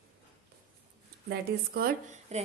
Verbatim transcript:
That is called